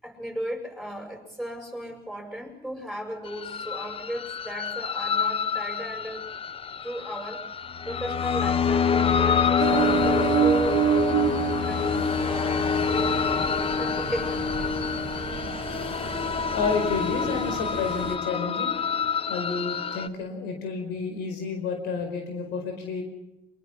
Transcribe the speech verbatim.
I can do it. Uh, it's uh, so important to have uh, those so outlets that uh, are not tied and uh, to our professional lives and uh, not just uh, so con- comfortable. Uh, it really is and surprisingly challenging. Uh, you think uh, it will be easy, but uh, getting a perfectly